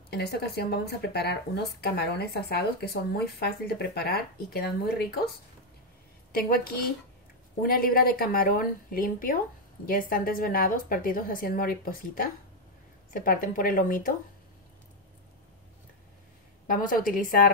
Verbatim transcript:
En esta ocasión vamos a preparar unos camarones asados que son muy fáciles de preparar y quedan muy ricos. Tengo aquí una libra de camarón limpio. Ya están desvenados, partidos así en mariposita. Se parten por el lomito. Vamos a utilizar